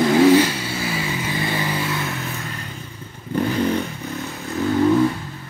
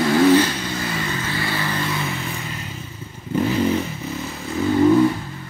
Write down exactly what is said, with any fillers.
(no speech)